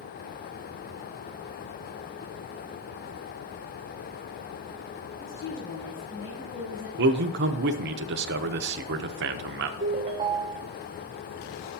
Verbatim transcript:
Will you come with me to discover the secret of Phantom Mountain?